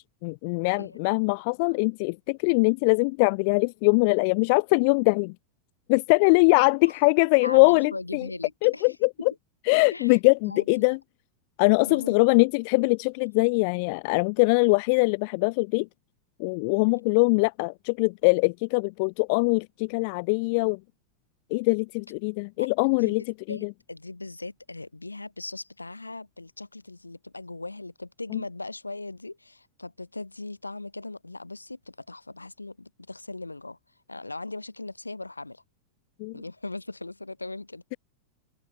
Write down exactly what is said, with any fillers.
م م مهما حصل أنتِ افتكري إن أنتِ لازم تعمليها لي في يوم من الأيام، مش عارفة اليوم ده هييجي، بس أنا ليّا عندِك حاجة زي الواو اللي أنتِ هاجيبها لِك. بجد إيه ده! أنا أصلًا مستغربة إن أنتِ بتحبي الchocolate زيي، يعني أنا ممكن أنا الوحيدة اللي باحبها في البيت، و وهُم كلّهم لأ، chocolate ال الكيكة بالبرتقان والكيكة العادية و إيه ده اللي أنتِ بتقوليه ده! إيه القمر اللي أنتِ دي بتقوليه ده! دي بالذات آآ بيها بالصوص بتاعها بالchocolate اللي بتبقى جواها اللي بت إمم. بتجمد بقى شوية دي، فبتدّي طعم كده ن لأ بُصّي بتبقى تحفة، باحس إنه بت بتغسلني من جوّه، يعني لو عندي مشاكل نفسية باروح أعملها. بس خلاص أنا تمام كده.